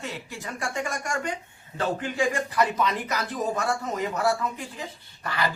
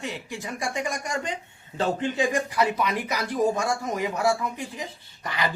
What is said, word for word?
के झन कते कला करबे दौकिल के बेत खाली पानी कांजी ओ भरत हूं ये भरत हूं कि का